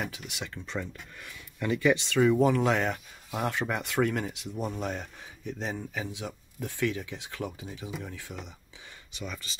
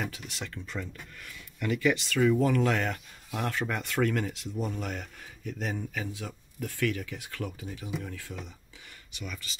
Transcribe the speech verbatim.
to the second print, and it gets through one layer. After about three minutes of one layer, it then ends up, the feeder gets clogged and it doesn't go any further, so I have to stop.